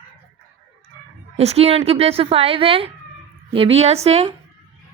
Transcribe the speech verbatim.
इसकी यूनिट की प्लेस पे फाइव है, ये भी यस है।